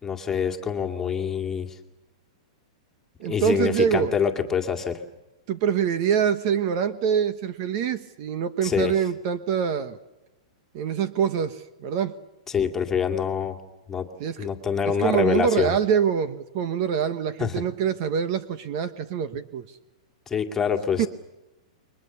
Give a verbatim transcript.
No sé, es como muy Entonces, insignificante Diego, lo que puedes hacer. ¿tú preferirías ser ignorante, ser feliz y no pensar Sí, en tanta, en esas cosas, ¿verdad? sí, preferiría no, Sí, no, es, no tener es una como el mundo real, revelación. Diego, es como el mundo real. La gente no quiere saber las cochinadas que hacen los ricos. Sí, claro, pues